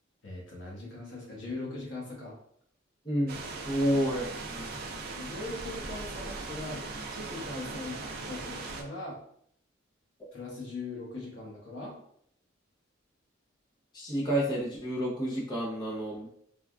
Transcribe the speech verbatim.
えっと、何時間差ですか？ じゅうろく 時間差か。うん。おお、はい。じゅうろくじかん差だったら、いちじかんさんじゅっぷんとしたら、プラスじゅうろくじかんだから、ななかい生でじゅうろくじかんなの